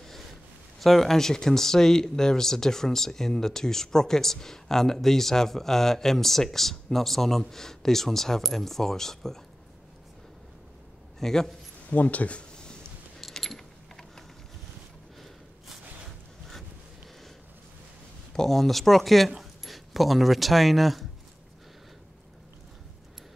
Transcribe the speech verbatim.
So as you can see, there is a difference in the two sprockets, and these have uh, M six nuts on them. These ones have M fives, but here you go, one tooth. Put on the sprocket, put on the retainer,